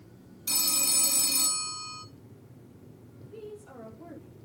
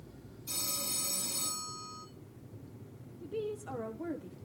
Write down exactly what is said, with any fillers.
The bees are a worthy